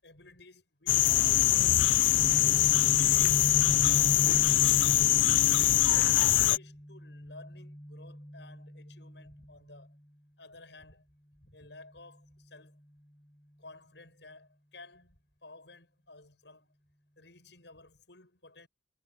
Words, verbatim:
abilities. We is to learning, growth, and achievement. On the other hand, a lack of self confidence can prevent us from reaching our full potential.